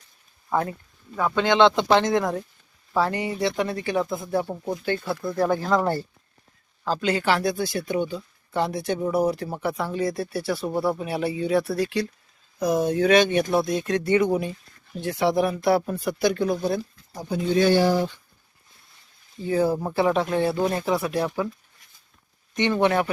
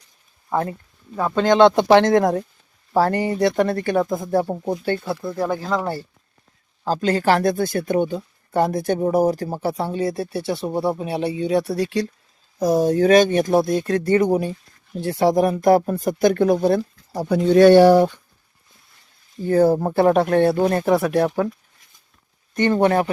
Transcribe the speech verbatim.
आणि आपण याला आता पाणी देणार आहे. पाणी देताना देखील आता सध्या आपण कोणतंही खत त्याला घेणार नाही. आपलं हे कांद्याचं क्षेत्र होतं. कांद्याच्या बेवडावरती मका चांगली येते. त्याच्यासोबत आपण याला युरियाचं देखील युरिया घेतला होता. एकरी दीड गोणी म्हणजे साधारणतः आपण सत्तर किलोपर्यंत आपण युरिया या मकाला टाकलेल्या. या दोन एकरासाठी आपण तीन गोण्या आपण